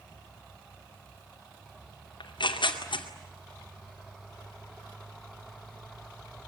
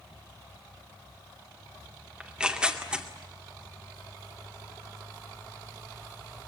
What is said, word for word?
(no speech)